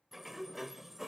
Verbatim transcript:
(no speech)